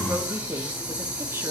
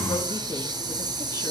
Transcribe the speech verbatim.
road we faced was a picture